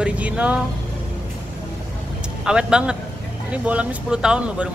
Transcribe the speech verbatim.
Original, awet banget. Ini bolamnya sepuluh tahun loh baru